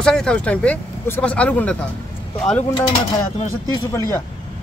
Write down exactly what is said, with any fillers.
नहीं था उस टाइम पे, उसके पास आलू गुंडा था, तो आलू गुंडा में मैं खाया तो मैंने तीस रुपये लिया।